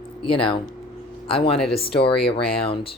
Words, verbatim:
you know, I wanted a story around